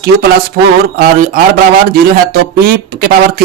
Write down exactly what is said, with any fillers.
Q plus four और are बराबर zero है तो पी के पावर